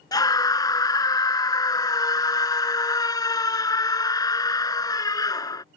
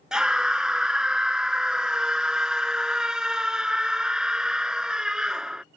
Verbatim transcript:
(no speech)